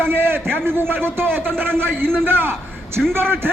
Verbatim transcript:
대한민국 말고 또 어떤 나라가 있는가 증거를